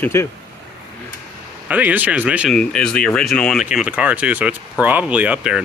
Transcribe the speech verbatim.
too. I think his transmission is the original one that came with the car too, so it's probably up there.